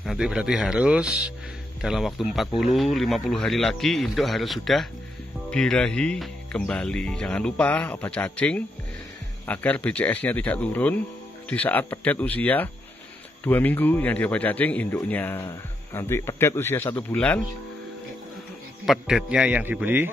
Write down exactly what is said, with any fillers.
Nanti berarti harus dalam waktu empat puluh sampai lima puluh hari lagi induk harus sudah birahi kembali. Jangan lupa obat cacing agar B C S-nya tidak turun di saat pedet usia dua minggu yang diobat cacing induknya. Nanti pedet usia satu bulan, pedetnya yang dibeli